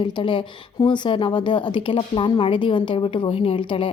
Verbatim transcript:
ಹೇಳ್ತಾಳೆ, ಹ್ಞೂ ಸರ್ ನಾವು ಅದು ಅದಕ್ಕೆಲ್ಲ ಪ್ಲ್ಯಾನ್ ಮಾಡಿದ್ದೀವಿ ಅಂತ ಹೇಳ್ಬಿಟ್ಟು ರೋಹಿಣಿ ಹೇಳ್ತಾಳೆ.